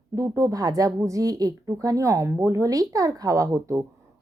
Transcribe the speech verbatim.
দুটো ভাজাভুজি একটুখানি অম্বল হলেই তার খাওয়া হতো।